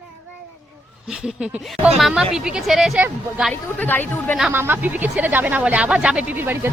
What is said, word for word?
ও মাম্মা পিপিকে ছেড়ে এসে গাড়িতে উঠবে গাড়িতে উঠবে না, মাম্মা পিপিকে ছেড়ে যাবে না বলে, আবার যাবে পিপির বাড়িতে।